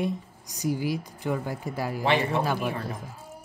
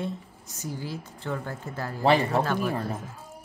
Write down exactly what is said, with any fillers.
সিভিত জোর ব্যাকে দাঁড়িয়ে না বলতে